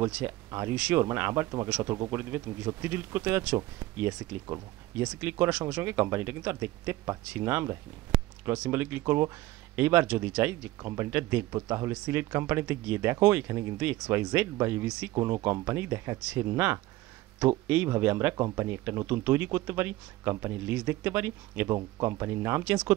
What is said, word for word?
বলছে are you sure, মানে আবার তোমাকে সতর্ক করে দিবে তুমি কি সত্যি ডিলিট করতে যাচ্ছ। ইয়েসে ক্লিক করবো। ইয়েসে ক্লিক করার সঙ্গে সঙ্গে কোম্পানিটা কিন্তু আর দেখতে পাচ্ছি না আমরা। ক্রস সিম্বলে ক্লিক করবো। এইবার যদি চাই যে কোম্পানিটা দেখবো তাহলে সিলেক্ট কোম্পানিতে গিয়ে দেখো এখানে কিন্তু এক্স ওয়াই জেড বা এবিসি কোনো কোম্পানি দেখাচ্ছে না। তো এইভাবে আমরা কোম্পানি একটা নতুন তৈরি করতে পারি, কোম্পানির লিস্ট দেখতে পারি এবং কোম্পানির নাম চেঞ্জ করতে